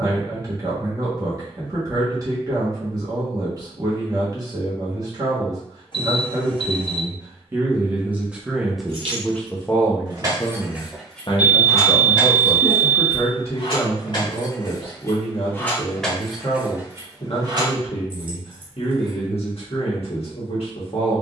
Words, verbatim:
I, I took out my notebook and prepared to take down from his own lips what he had to say about his travels, and unhesitatingly he related his experiences, of which the following is a summary. I, I took out my notebook and prepared to take down from his own lips what he had to say about his travels, and unhesitatingly he related his experiences, of which the following